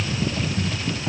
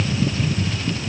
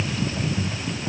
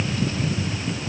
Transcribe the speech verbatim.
(no speech)